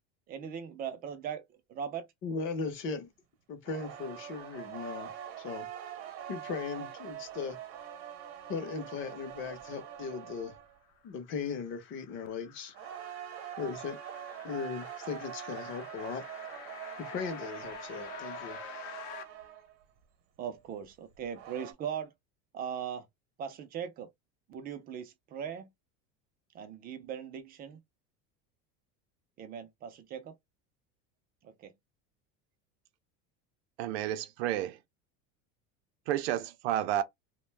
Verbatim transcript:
Anything, Brother Jack, Robert? No, that's it. Preparing for surgery tomorrow. So be praying. It's the put an implant in her back to help deal with the, the pain in her feet and her legs. Or think, or think it's going to help a lot. We're praying that it helps a lot. Thank you. Of course. Okay. Praise God. Uh, Pastor Jacob, would you please pray and give benediction? Amen. Pastor Jacob? Okay. Amen. Let's pray. Precious Father,